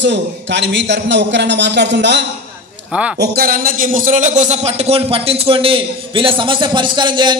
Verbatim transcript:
కానీ మీ తరపున ఒక్కరన్నా మాట్లాడుతుందా? ఒక్కరన్నకి ముసలోళ్ళ కోసం పట్టుకోండి, పట్టించుకోండి, వీళ్ళ సమస్య పరిష్కారం చేయండి.